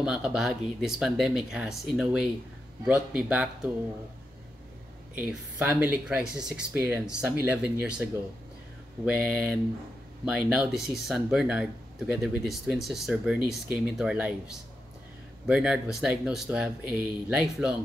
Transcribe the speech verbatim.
Mga kabahagi, this pandemic has in a way brought me back to a family crisis experience some eleven years ago when my now deceased son Bernard together with his twin sister Bernice came into our lives. Bernard was diagnosed to have a lifelong